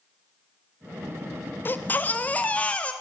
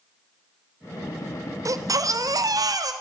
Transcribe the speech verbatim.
(no speech)